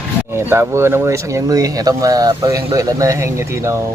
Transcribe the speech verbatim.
tao vừa nó mới sang những nuôi tao mà tôi hàng đợi lần này hàng như thì nó